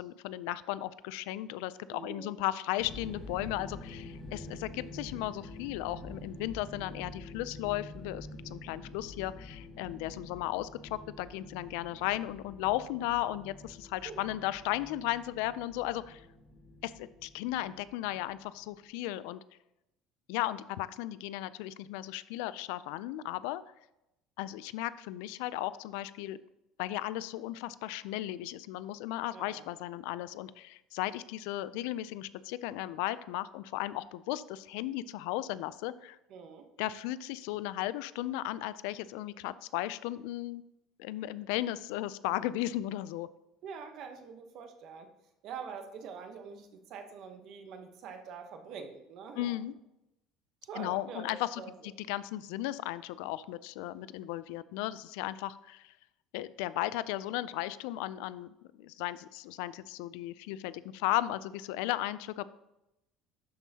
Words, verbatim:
von von den Nachbarn oft geschenkt oder es gibt auch eben so 'n paar freistehende Bäume. Also, es es ergibt sich immer so viel. Auch im im Winter sind dann eher die Flussläufe es gibt so 'n kleinen Fluss hier, ähm, der ist im Sommer ausgetrocknet, da gehen sie dann gerne rein und und laufen da und jetzt ist es halt spannend, da Steinchen reinzuwerfen und so. Also, es die Kinder entdecken da ja einfach so viel und ja, und die Erwachsenen, die gehen ja natürlich nicht mehr so spielerisch da ran, aber also, ich merke für mich halt auch zum Beispiel, weil ja alles so unfassbar schnelllebig ist. Man muss immer erreichbar sein und alles. Und seit ich diese regelmäßigen Spaziergänge im Wald mache und vor allem auch bewusst das Handy zu Hause lasse, Mhm. da fühlt sich so 'ne halbe Stunde an, als wäre ich jetzt irgendwie grad zwei Stunden im im Wellness äh, Spa gewesen oder so. Ja, kann ich mir gut vorstellen. Ja, aber das geht ja gar nicht um nicht die Zeit, sondern wie man die Zeit da verbringt, ne? Ja. Mhm. Toll, Genau, und ja, einfach das so die die die ganzen Sinneseindrücke auch mit äh, mit involviert, ne? Das ist ja einfach äh, der Wald hat ja so 'nen Reichtum an an seien's jetzt seien's jetzt so die vielfältigen Farben, also visuelle Eindrücke